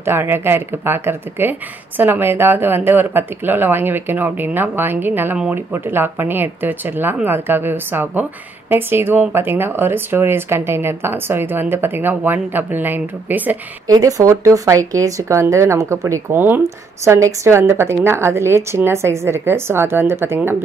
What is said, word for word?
அழகாக இருக்குது பார்க்குறதுக்கு. ஸோ நம்ம ஏதாவது வந்து ஒரு பத்து கிலோவில் வாங்கி வைக்கணும் அப்படின்னா வாங்கி நல்லா மூடி போட்டு லாக் பண்ணி எடுத்து வச்சிடலாம், அதுக்காக யூஸ் ஆகும். நெக்ஸ்ட் இதுவும் பார்த்திங்கன்னா ஒரு ஸ்டோரேஜ் கண்டெய்னர் தான். ஸோ இது வந்து பார்த்திங்கன்னா ஒன் டபுள் நைன் ருபீஸ். இது ஃபோர் டு ஃபைவ் கேஜிக்கு வந்து நமக்கு பிடிக்கும். ஸோ நெக்ஸ்ட்டு வந்து பார்த்திங்கன்னா அதுலேயே சின்ன சைஸ் இருக்குது. ஸோ அது வந்து பார்த்திங்கன்னா